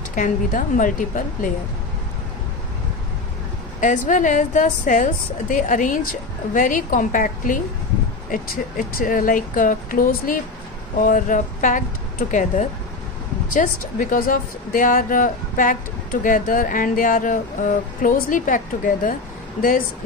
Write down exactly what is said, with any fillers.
can be the multiple layer. As well as the cells, they arrange very compactly, it, it uh, like uh, closely or uh, packed together, just because of they are uh, packed together and they are uh, uh, closely packed together. There's